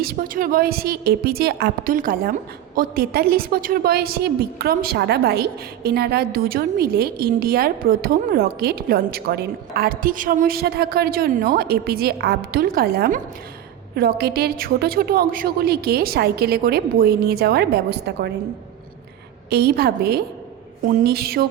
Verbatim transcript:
বিশ বছর বয়সী এপিজে আব্দুল কালাম ও তেতাল্লিশ বছর বয়সী বিক্রম সারাভাই এনারা দুজন মিলে ইন্ডিয়ার প্রথম রকেট লঞ্চ করেন। আর্থিক সমস্যা থাকার জন্য এপিজে আব্দুল কালাম রকেটের ছোট ছোট অংশগুলিকে সাইকেলে করে বয়ে নিয়ে যাওয়ার ব্যবস্থা করেন। এইভাবে উনিশশো